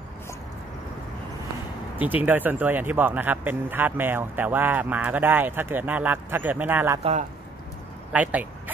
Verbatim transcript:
จริงๆโดยส่วนตัวอย่างที่บอกนะครับเป็นทาสแมวแต่ว่าหมาก็ได้ถ้าเกิดน่ารักถ้าเกิดไม่น่ารักก็ไล่เตะ